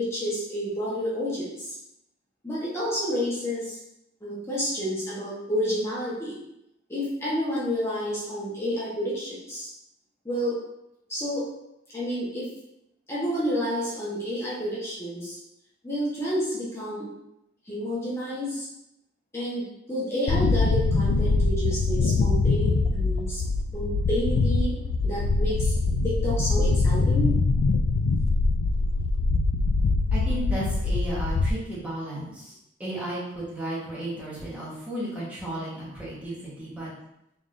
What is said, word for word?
reaches a broader audience. But it also raises uh, questions about originality. If everyone relies on A I predictions, well, so I mean, if everyone relies on A I predictions, will trends become homogenized? And could A I-guided content reduce the spontaneity, I mean, spontaneity that makes TikTok so exciting? I think that's a uh, tricky balance. A I could guide creators without fully controlling a creativity, but